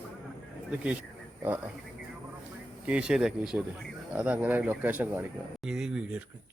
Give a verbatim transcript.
ഇത് ആ കീശ്ശേരിയാ കീശ്ശേരി. അതങ്ങനെ ലൊക്കേഷൻ കാണിക്കുക.